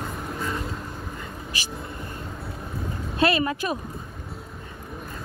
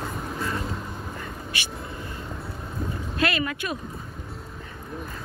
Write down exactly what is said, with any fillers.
Shh. Hey, macho.